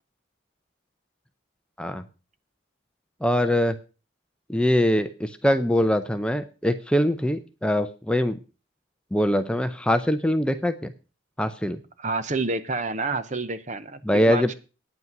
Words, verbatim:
हाँ। और ये इसका बोल रहा था मैं, एक फिल्म थी, अ, वही बोल रहा था मैं, हासिल फिल्म देखा क्या? हासिल। हासिल देखा है ना, हासिल देखा है ना, थ्री भैया जी, पार्ट।